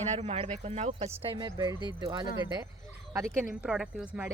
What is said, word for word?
ಏನಾದ್ರು ಮಾಡಬೇಕು. ನಾವು ಫಸ್ಟ್ ಟೈಮೇ ಬೆಳೆದಿದ್ದು ಆಲೂಗಡ್ಡೆ, ಅದಕ್ಕೆ ನಿಮ್ಮ ಪ್ರಾಡಕ್ಟ್ ಯೂಸ್ ಮಾಡಿ